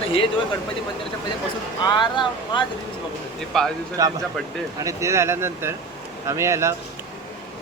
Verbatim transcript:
हे दोन गणपती मंदिराच्या मध्ये बसून आरामात रील्स बघतो. हे पाच दिवसाचा बर्थडे आणि ते झाल्यानंतर आम्ही यायला